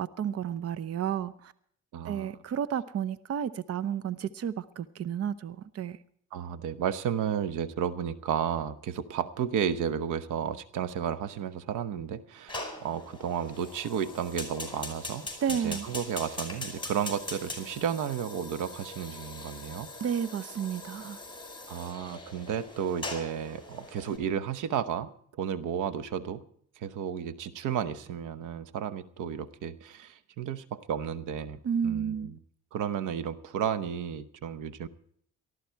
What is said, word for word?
왔던 거란 말이에요. 네. 아. 그러다 보니까 이제 남은 건 지출밖에 없기는 하죠. 네. 아 네. 말씀을 이제 들어보니까 계속 바쁘게 이제 외국에서 직장 생활을 하시면서 살았는데 어 그동안 놓치고 있던 게 너무 많아서 이제 네. 한국에 와서는 이제 그런 것들을 좀 실현하려고 노력하시는 중인 거네요. 네 맞습니다. 아 근데 또 이제 어 계속 일을 하시다가 돈을 모아 놓으셔도 계속 이제 지출만 있으면은 사람이 또 이렇게 힘들 수밖에 없는데 음 음. 그러면은 이런 불안이 좀 요즘